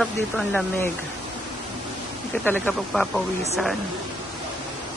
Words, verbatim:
Dito ang lamig. Hindi ka talaga pagpapawisan.